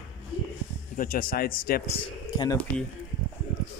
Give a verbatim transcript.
You got your side steps, canopy.